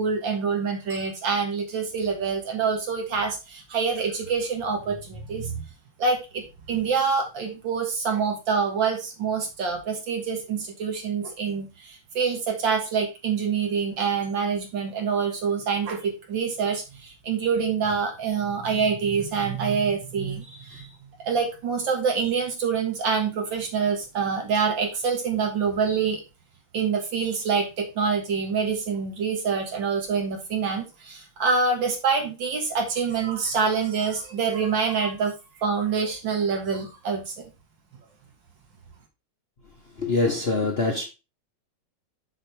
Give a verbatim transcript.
Full enrollment rates and literacy levels, and also it has higher education opportunities. Like it, India, it boasts some of the world's most uh, prestigious institutions in fields such as like engineering and management and also scientific research, including the uh, I I Ts and I I S C. Like most of the Indian students and professionals, uh, they are excels in the globally in the fields like technology, medicine, research, and also in the finance. Uh, despite these achievements, challenges they remain at the foundational level, I would say. Yes, uh, that's